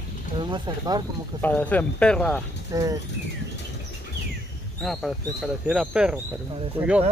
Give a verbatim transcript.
Podemos observar como que parecen perras. Sí. Ah, parece, pareciera perro, pero un coyote.